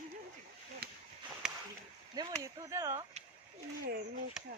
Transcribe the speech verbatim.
내 뭐 유튜브 되나? 네, 못 사.